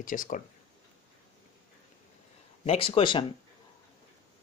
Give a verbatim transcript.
చేసుకోండి. Next question,